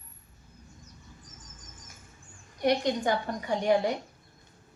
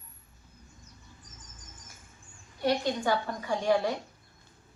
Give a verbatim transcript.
एक इंच आपण खाली आलोय.